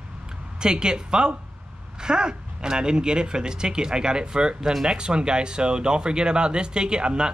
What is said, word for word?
Ticket four. Huh. And I didn't get it for this ticket. I got it for the next one, guys. So don't forget about this ticket. I'm not